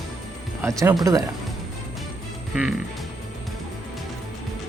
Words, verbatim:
അച്ഛൻ ഒപ്പിട്ട് തരാം.